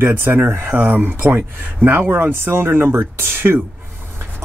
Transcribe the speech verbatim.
dead center um, point. Now we're on cylinder number two.